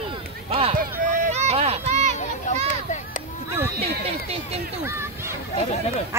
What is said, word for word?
Ba. Ba. Itu, ting ting ting ting tu. Terus, terus.